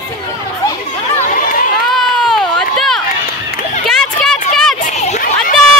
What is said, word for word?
catch catch catch